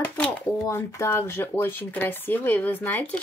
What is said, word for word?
Он также очень красивый. И вы знаете,